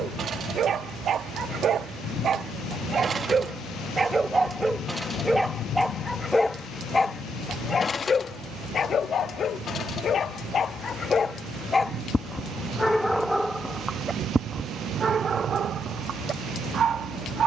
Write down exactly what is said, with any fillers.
(no speech)